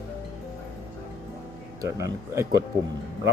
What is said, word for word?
จากนั้นไอ้กดปุ่มรับ